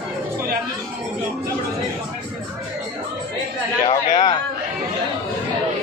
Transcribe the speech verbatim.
क्या हो गया?